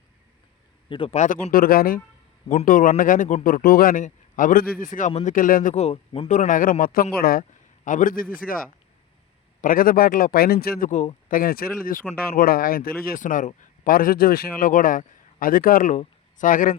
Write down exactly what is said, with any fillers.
ఇటు పాత గుంటూరు కానీ, గుంటూరు వన్ కానీ, గుంటూరు టూ కానీ అభివృద్ధి దిశగా ముందుకెళ్లేందుకు, గుంటూరు నగరం మొత్తం కూడా అభివృద్ధి దిశగా ప్రగతి బాటలో పయనించేందుకు తగిన చర్యలు తీసుకుంటామని కూడా ఆయన తెలియజేస్తున్నారు. పారిశుద్ధ్య విషయంలో కూడా అధికారులు సహకరించారు.